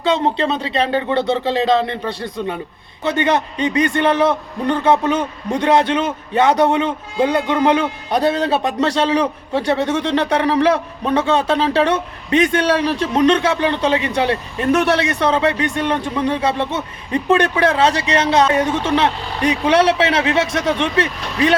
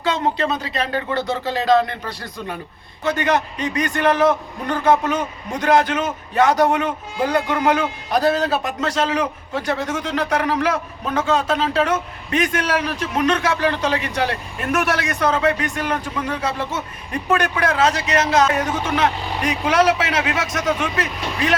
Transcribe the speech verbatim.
ఒక్క ముఖ్యమంత్రి క్యాండిడేట్ కూడా దొరకలేడా అని నేను ప్రశ్నిస్తున్నాను. కొద్దిగా ఈ బీసీలలో మున్నూరు కాపులు, ముదిరాజులు, యాదవులు, గొల్ల గురుమలు, అదేవిధంగా పద్మశాలులు కొంచెం ఎదుగుతున్న తరుణంలో మొన్నొక అతను అంటాడు బీసీల నుంచి మున్నూరు కాపులను తొలగించాలి. ఎందుకు తొలగిస్తారపై బీసీల నుంచి మున్నూరు కాపులకు ఇప్పుడిప్పుడే రాజకీయంగా ఎదుగుతున్న ఈ కులాలపైన వివక్షత చూపి వీళ్ళ